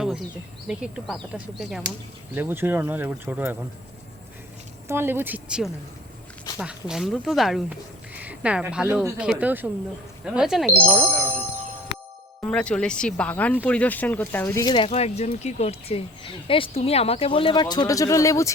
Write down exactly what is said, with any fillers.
বসিয়েছে, দেখি একটু পাতাটা শুকে কেমন। লেবু ছিল না, লেবু ছোট এখন। তোমার লেবু ছিচ্ছিও না। বাহ, গন্ধ তো দারুণ। না ভালো, খেতেও সুন্দর হয়েছে নাকি বড়? আমরা চলে এসেছি বাগান পরিদর্শন করতে। ওইদিকে দেখো একজন কি করছে। বেশ, তুমি আমাকে বলে এবার ছোট ছোট লেবু